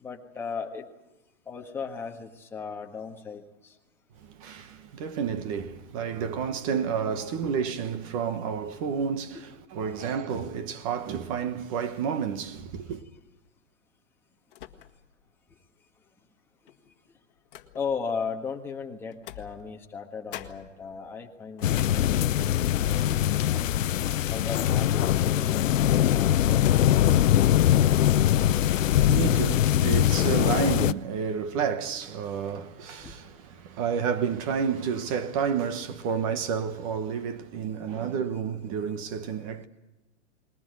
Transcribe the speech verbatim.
but uh, it also has its uh, downsides. Definitely. Like the constant uh, stimulation from our phones, for example, it's hard to find quiet moments. Oh, uh, don't even get uh, me started on that. Uh, I find myself scrolling uh, out of habit when uh, nothing else is on. It's a line, a reflex. Uh, I have been trying to set timers for myself or leave it in another room during certain activities.